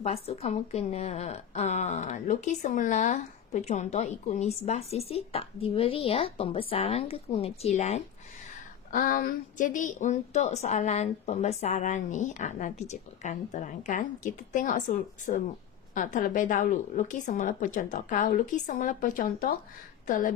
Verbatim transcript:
Lepas tu kamu kena uh, lukis semula bercontoh ikut nisbah sisi tak diberi ya, pembesaran ke pengecilan. Um, jadi untuk soalan pembesaran ni uh, nanti cikgu akan terangkan. Kita tengok se se uh, terlebih dahulu lukis semula percontoh. Kalau lukis semula percontoh terlebih